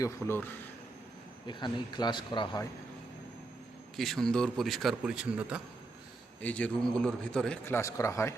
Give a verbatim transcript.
Floor, এখানেই class করা হয়। কি সুন্দর পরিষ্কার পরিচ্ছন্নতা। এই যে রুমগুলোর ভিতরে ক্লাস করা হয়।